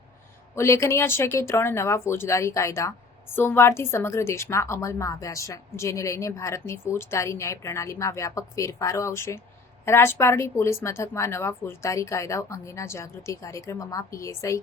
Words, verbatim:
ઉલ્લેખનીય છે કે ત્રણ નવા ફોજદારી કાયદા સોમવારથી સમગ્ર દેશમાં અમલમાં આવ્યા છે, જેને લઈને ભારતની ફોજદારી ન્યાય પ્રણાલીમાં વ્યાપક ફેરફારો આવશે. રાજપારડી પોલીસ મથકમાં નવા ફોજદારી કાયદાઓ અંગેના જાગૃતિ કાર્યક્રમમાં પીએસઆઈ